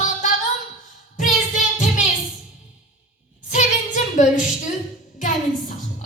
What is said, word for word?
Prezidentimiz sevincim bölüştü, qəmin saxla.